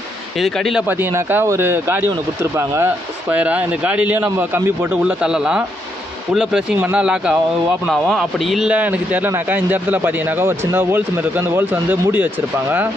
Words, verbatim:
இதுக்கு அடியில் பார்த்தீங்கன்னாக்கா ஒரு காடி ஒன்று கொடுத்துருப்பாங்க ஸ்கொயராக. இந்த காடியிலையும் நம்ம கம்பி போட்டு உள்ளே தள்ளலாம். உள்ளே ப்ரெஸ்ஸிங் பண்ணால் லாக் ஆகும், ஓப்பன் ஆகும். அப்படி இல்லை எனக்கு தெரிலனாக்கா இந்த இடத்துல பார்த்தீங்கன்னாக்கா ஒரு சின்ன ஹோல்ஸ் மாதிரி இருக்குது. அந்த ஹோல்ஸ் வந்து மூடி வச்சுருப்பாங்க.